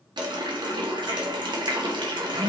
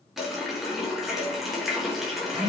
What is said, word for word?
(no speech)